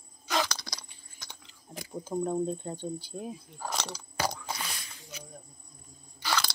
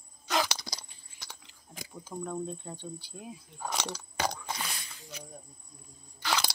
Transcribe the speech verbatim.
আর প্রথম রাউন্ডের খেলা চলছে।